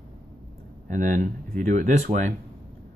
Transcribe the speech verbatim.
And then if you do it this way,